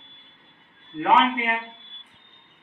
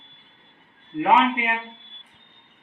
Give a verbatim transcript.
lone pair